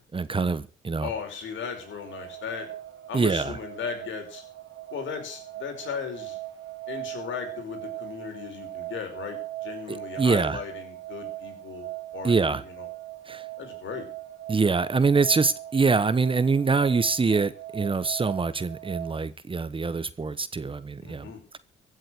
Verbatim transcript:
and kind of, you know Oh, see, that's real nice. That I'm Yeah. assuming that gets well, that's that's as interactive with the community as you can get, right? Y Genuinely yeah. highlighting good people part of the Yeah. you know? That's great. Yeah, I mean, it's just yeah, I mean, and you now you see it, you know, so much in in, like, you know, the other sports too, I mean, yeah. Mhm.